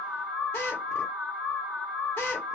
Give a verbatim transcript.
(no speech)